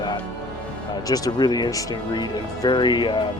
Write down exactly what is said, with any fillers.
that. Uh, just a really interesting read and very um,